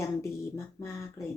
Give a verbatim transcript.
ยังดีมากๆเลย